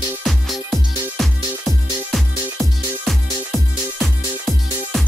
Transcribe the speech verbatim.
(no speech)